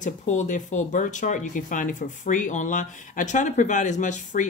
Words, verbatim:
to pull their full birth chart. You can find it for free online. I try to provide as much free